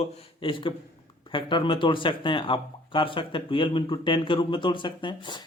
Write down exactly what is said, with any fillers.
इसके फैक्टर में तोड़ सकते हैं, आप कर सकते हैं ट्वेल्व इंटू टेन के रूप में तोड़ सकते हैं।